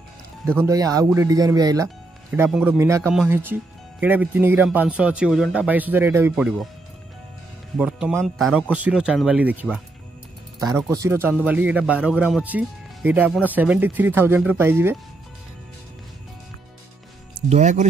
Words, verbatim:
देखो आज्ञा आउ गोटे डिजाइन भी आइला एटा आपन मीना काम होची एटा भी तीन ग्राम पाँच सौ अच्छी ओजनटा बाईस हजार एटा भी पड़ो। बर्तमान तारकसीर चांदबाली देखा तारकसीर चांदबाली एटा बारह ग्राम अच्छी यहाँ आप सेवेन्टी थ्री थाउजेंड पाइबे। दयाकोरी